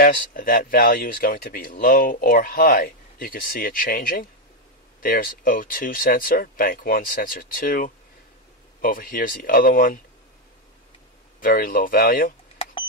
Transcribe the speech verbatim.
that value is going to be low or high. You can see it changing. There's O two sensor, bank one, sensor two. Over here's the other one, very low value.